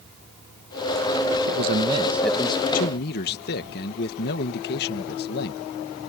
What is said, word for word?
It was immense, at least two meters thick and with no indication of its length.